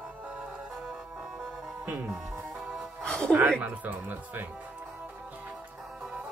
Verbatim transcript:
Hmm. Oh Ant-Man film, let's think.